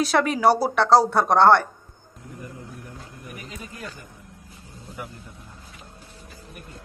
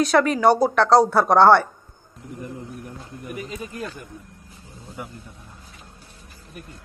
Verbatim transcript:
হিসাবে নগদ টাকা উদ্ধার করা হয়। এটা কি আছে আপনার?